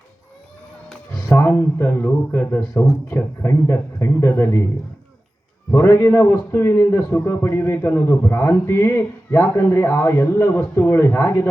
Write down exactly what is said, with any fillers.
ಶಾಂತ ಲೋಕದ ಸೌಖ್ಯ ಖಂಡ ಖಂಡದಲ್ಲಿ ಹೊರಗಿನ ವಸ್ತುವಿನಿಂದ ಸುಖ ಪಡಿಬೇಕನ್ನೋದು ಭ್ರಾಂತಿ. ಯಾಕಂದ್ರೆ ಆ ಎಲ್ಲ ವಸ್ತುಗಳು ಹೇಗಿದೆ